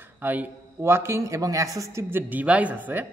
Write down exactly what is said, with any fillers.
working এবং assistive যে device আছে